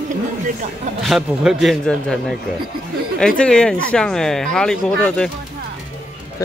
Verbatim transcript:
这个，它不会变身成那个。哎、欸，这个也很像哎、欸，哈利波特这。